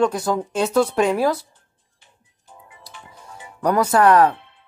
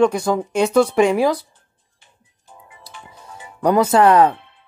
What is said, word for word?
lo que son estos premios. Vamos a